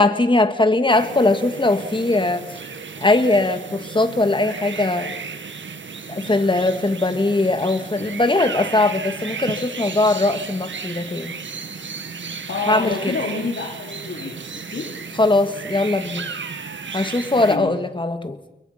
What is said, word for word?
بعتيني هتخليني ادخل اشوف لو في آه، اي كورسات ولا اي حاجه في ال- في الباليه، او في الباليه هيبقى صعب، بس ممكن اشوف موضوع الرقص النقصي ده تاني. اه هعمل لو كده كده. قولي لي بقى هتعملي ايه. خلاص يلا بينا، هشوف ورقه اقول لك على طول.